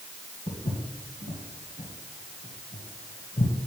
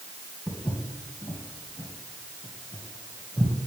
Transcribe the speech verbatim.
(no speech)